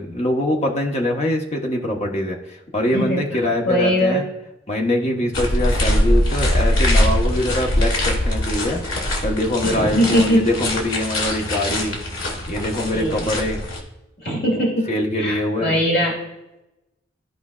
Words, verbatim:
लोगों को पता नहीं चले भाई इस पे इतनी प्रॉपर्टीज है। और ये बंदे किराए पे वही रहते हैं, महीने की बीस पच्चीस हजार सैलरी होती है, और ऐसे नवाबों की तरह फ्लैक्स करते हैं चीज़ें। सर देखो मेरा आईफोन, ये देखो मेरी ई एम आई वाली गाड़ी, ये देखो मेरे कपड़े सेल के लिए हुए। वही ना।